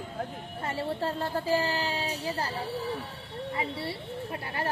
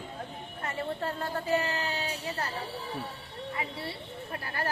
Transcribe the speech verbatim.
खाली उतरलं तर ते हे झालं अंडी फटाका